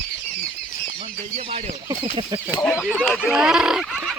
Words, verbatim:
મને દઈએ પાડ્યો